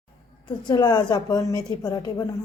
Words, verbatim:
तर चला आज आपण मेथी पराठे बनवणार